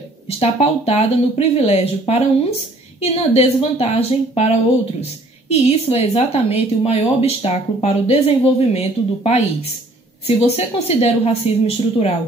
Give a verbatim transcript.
está pautada no privilégio para uns e na desvantagem para outros, e isso é exatamente o maior obstáculo para o desenvolvimento do país. Se você considera o racismo estrutural